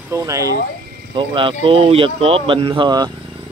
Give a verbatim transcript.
Khu này thuộc là khu vực của Bình Thường